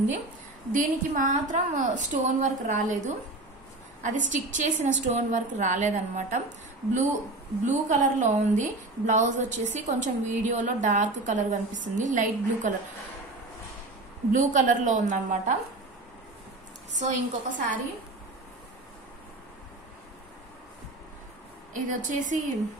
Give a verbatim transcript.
దీనికి మాత్రం stone work రాలేదు, అది స్టిక్ చేసిన stone work రాలేదన్నమాట. Blue blue colour లో ఉంది. బ్లౌజ్ వచ్చేసి కొంచెం వీడియోలో డార్క్ కలర్ కనిపిస్తుంది, light blue colour blue colour లో ఉందన్నమాట. సో ఇంకొకసారి ఇది వచ్చేసి